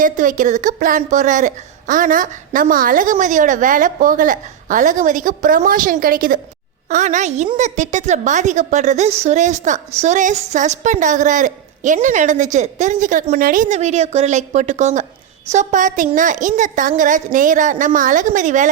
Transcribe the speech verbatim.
சேர்த்து வைக்கிறதுக்கு பிளான் போடுறாரு. ஆனால் நம்ம அழகுமதியோட வேலை போகலை. அழகுமதிக்கு ப்ரமோஷன் கிடைக்குது. ஆனால் இந்த திட்டத்தில் பாதிக்கப்படுறது சுரேஷ் தான். சுரேஷ் சஸ்பெண்ட் ஆகுறாரு. என்ன நடந்துச்சு தெரிஞ்சுக்கிறதுக்கு முன்னாடி இந்த வீடியோக்கு ஒரு லைக் போட்டுக்கோங்க. ஸோ பார்த்தீங்கன்னா இந்த தங்கராஜ் நேராக நம்ம அழகுமதி வேலை